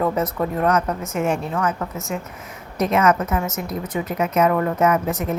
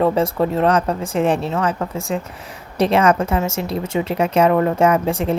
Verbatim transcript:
Top है उसको neuro hypophysis या एडिनो हाइपोफिसिस। ठीक है, हाइपोथैलेमस इंटीग्रिपिट्यूटरी का क्या रोल होता है, आप बेसिकली